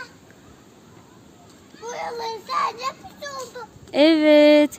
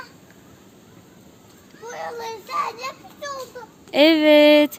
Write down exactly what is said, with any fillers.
Buraları sadece pis oldu. Evet.